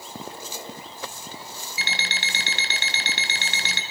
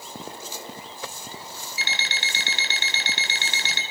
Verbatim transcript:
(no speech)